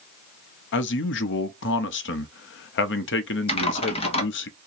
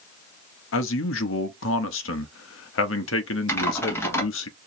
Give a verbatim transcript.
As usual, Coniston, having taken into his head that Lucy